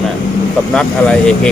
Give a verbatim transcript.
สำนักอะไรเอก